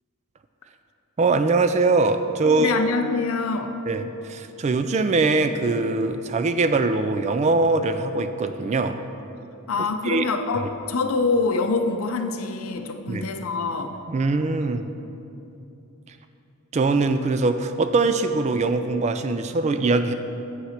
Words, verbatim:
어, 안녕하세요. 네, 저, 안녕하세요. 네. 저 요즘에 그 자기 개발로 영어를 하고 있거든요. 아, 혹시, 그러면, 네. 어, 저도 영어 공부한 지 조금 네. 돼서, 음, 저는 그래서 어떤 식으로 영어 공부하시는지 서로 이야기해